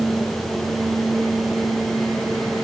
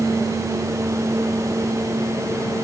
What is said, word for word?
(no speech)